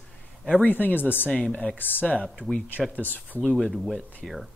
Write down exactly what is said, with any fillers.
Everything is the same except we check this fluid width here.